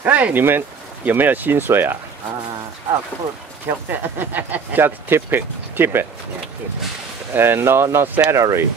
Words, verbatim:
哎，你们有没有薪水啊？啊啊，不，just tip it, tip it, and no no salary.